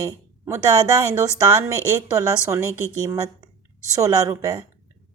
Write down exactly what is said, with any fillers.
मुत्तहदा हिंदुस्तान में एक तोला सोने की कीमत सोलह रुपये